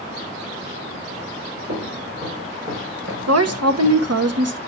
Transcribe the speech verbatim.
Doors open and close